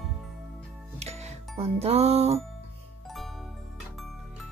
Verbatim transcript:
먼저